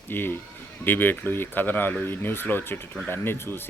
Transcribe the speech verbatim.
ఈ డిబేట్లు, ఈ కథనాలు, ఈ న్యూస్లో వచ్చేటటువంటి అన్నీ చూసి